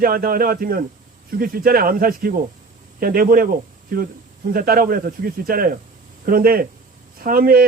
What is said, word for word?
하나 같으면 죽일 수 있잖아요. 암살시키고 그냥 내보내고 뒤로 군사 따라보내서 죽일 수 있잖아요. 그런데 삼 회